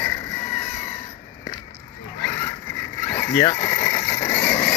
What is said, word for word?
Yeah.